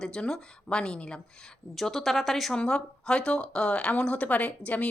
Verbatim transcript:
এর জন্য বানিয়ে নিলাম। যত তাড়াতাড়ি সম্ভব, হয়তো এমন হতে পারে যে আমি